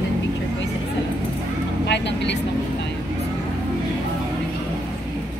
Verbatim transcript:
Picture ko isa-isa lang. Kahit ang bilis lang tayo.